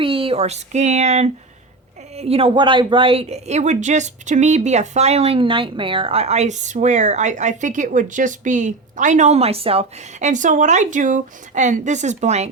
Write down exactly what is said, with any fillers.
or scan, you know, what I write. It would just, to me, be a filing nightmare. I, I swear. I, I think it would just be, I know myself. And so what I do, and this is blank,